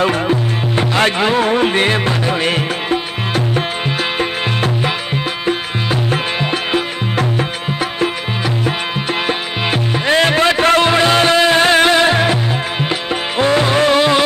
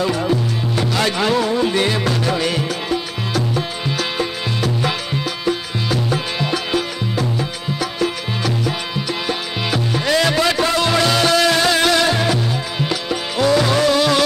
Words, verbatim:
अजूबे मन में